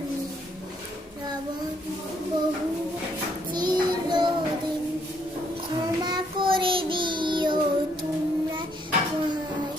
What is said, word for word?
রাবণ বহু চিরদিন ক্ষমা করে দিও তোমরা